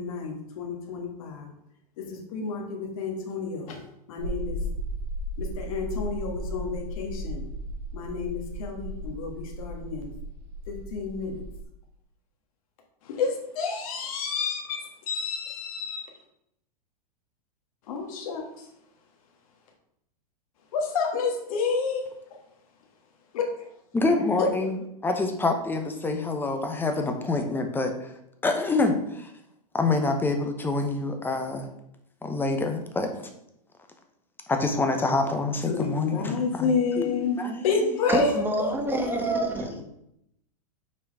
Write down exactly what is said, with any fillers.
ninth, twenty twenty-five. This is Pre-Market with Antonio. My name is Mister Antonio is on vacation. My name is Kelly, and we'll be starting in fifteen minutes. Misty! Oh, shucks. What's up, Misty? Good morning. I just popped in to say hello. I have an appointment, but I may not be able to join you uh, later, but I just wanted to hop on and say good morning. Rising. Big break. Good morning.